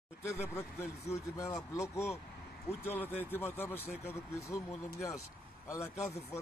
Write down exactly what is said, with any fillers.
Ποτέ δεν πρόκειται να λυθεί ούτε με ένα μπλόκο, ούτε όλα τα αιτήματά μας θα ικανοποιηθούν μόνο μιας. Αλλά κάθε φορά